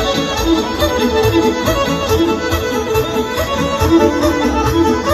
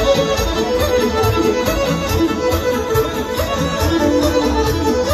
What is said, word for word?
(no speech)